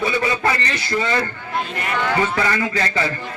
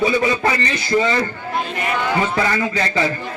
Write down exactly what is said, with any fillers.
बोले बोले परमेश्वर मुझ पर अनुग्रह कर।